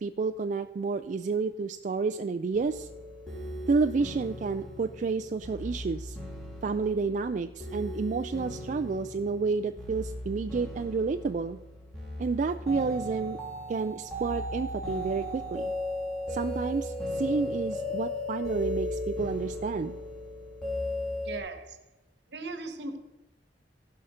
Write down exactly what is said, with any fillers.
people connect more easily to stories and ideas. Television can portray social issues, family dynamics, and emotional struggles in a way that feels immediate and relatable. And that realism can spark empathy very quickly. Sometimes seeing is what finally makes people understand. Yes, realism